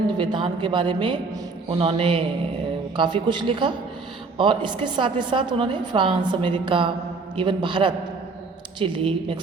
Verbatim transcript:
विधान के बारे में उन्होंने काफ़ी कुछ लिखा और इसके साथ ही साथ उन्होंने France, America, even Bharat, chilli,